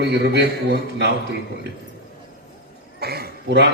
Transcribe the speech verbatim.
ಇರಬೇಕು ಅಂತ ನಾವು ತಿಳ್ಕೊಂಡಿದ್ವಿ. ಪುರಾಣ